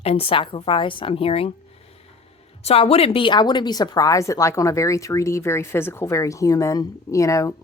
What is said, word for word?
and sacrifice, I'm hearing. So I wouldn't be, I wouldn't be surprised that like on a very three D, very physical, very human, you know,